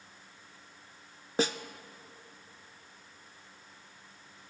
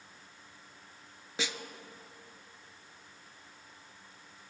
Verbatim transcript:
(no speech)